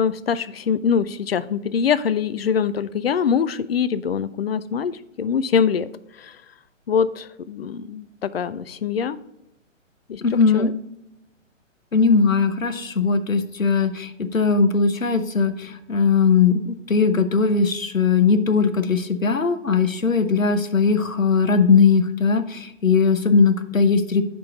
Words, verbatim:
В старших сем ну, сейчас мы переехали и живем только я, муж и ребенок. У нас мальчик, ему семь лет. Вот, м, такая у нас семья из трех человек. Мгм. Понимаю, хорошо. То есть, э, это получается, эм, ты готовишь, э, не только для себя, а еще и для своих, э, родных, да? И особенно когда есть ре